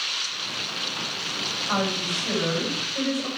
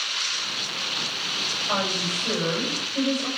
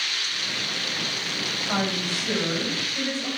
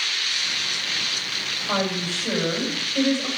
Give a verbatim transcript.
Are you sure it is okay?